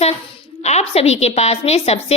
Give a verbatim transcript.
आप सभी के पास में सबसे